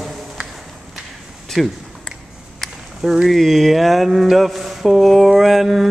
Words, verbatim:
two, three, and a four, and